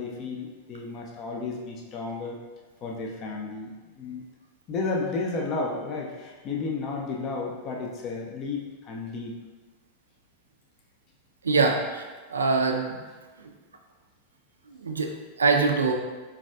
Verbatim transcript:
they feel they must always be stronger for their family. Mm, there's a there's a love, right? Maybe not the love, but it's a deep and deep. Yeah, uh, j- as you do.